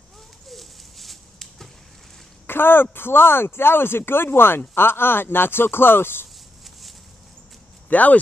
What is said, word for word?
Kerplunk! That was a good one. Uh-uh, not so close. That was